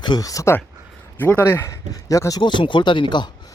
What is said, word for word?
그 석 달 유월 달에 예약하시고 지금 구월 달이니까